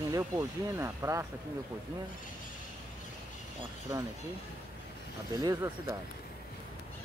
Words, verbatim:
Em Leopoldina, praça aqui em Leopoldina, mostrando aqui a beleza da cidade.